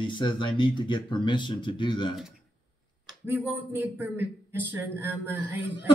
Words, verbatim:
He says I need to get permission to do that. We won't need permission. Um, I, I